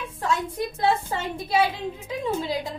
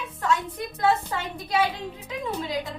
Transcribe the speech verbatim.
sin c plus sin d के identity numerator